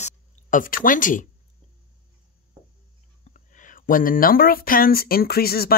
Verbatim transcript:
of twenty. When the number of pens increases by